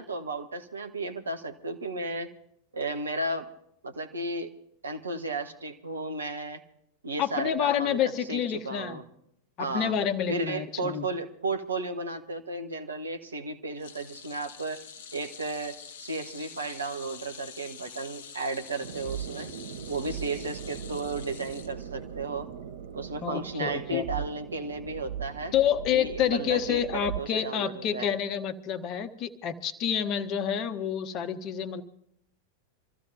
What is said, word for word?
तो about us में आप ये बता सकते हो कि मैं ए, मेरा मतलब कि एंथुसियास्टिक हूँ, मैं ये अपने बारे में बेसिकली लिखना है, अपने हाँ, बारे में लिखना है। पोर्टफोलियो पोर्टफोलियो बनाते हो तो एक जनरली एक सीवी पेज होता है जिसमें आप एक सीएसवी फाइल डाउनलोड करके एक बटन ऐड करते हो, उसमें वो भी सीएसएस के थ्रू डिजाइन कर सकते हो, उसमें फंक्शनैलिटी डालने के लिए भी होता है। तो एक तरीके से आपके आपके कहने का मतलब है कि एच टी एम एल जो है वो सारी चीजें